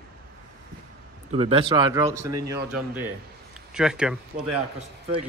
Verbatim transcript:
There'll be better hydraulics than in your John Deere. Do you reckon? Well, they are, because Fergie